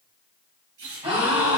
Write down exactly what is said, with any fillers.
(no speech)